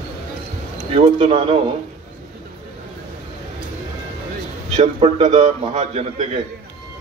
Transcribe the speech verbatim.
ಇವತ್ತು ನಾನು ಚನ್ನಪಟ್ಟಣದ ಮಹಾಜನತೆಗೆ